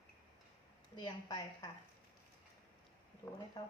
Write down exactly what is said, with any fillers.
เรียงไปค่ะดูให้เข้า